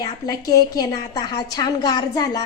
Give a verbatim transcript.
आपला केक आहे ना आता हा छान गार झाला